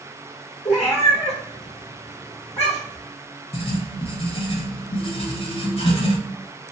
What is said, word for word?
(no speech)